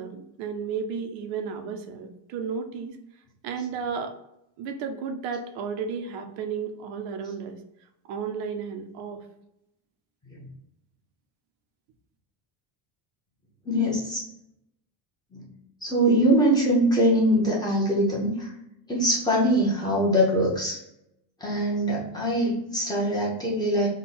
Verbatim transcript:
and maybe even ourselves to notice and uh, with the good that already happening all around us, online and off. So you mentioned training the algorithm. It's funny how that works. And I started actively like